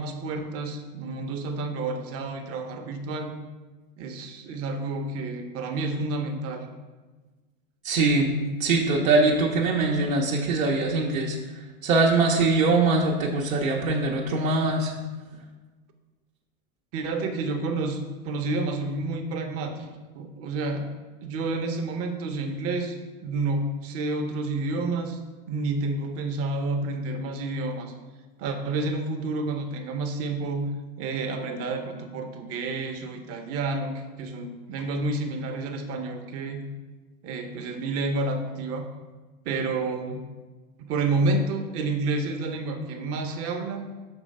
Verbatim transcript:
más puertas, el mundo está tan globalizado y trabajar virtual es, es algo que para mí es fundamental. Sí, sí, total. Y tú que me mencionaste que sabías inglés, ¿sabes más idiomas o te gustaría aprender otro más? Fíjate que yo con los, con los idiomas soy muy pragmático, o sea, yo en este momento sé inglés, no sé otros idiomas, ni tengo pensado aprender más idiomas. Tal vez en un futuro, cuando tenga más tiempo, eh, aprenda de pronto portugués o italiano, que, que son lenguas muy similares al español, que eh, pues es mi lengua nativa, pero por el momento el inglés es la lengua que más se habla